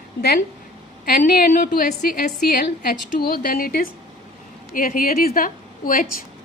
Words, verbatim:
then N A N O two S C L H two O, then it is here, here is the O H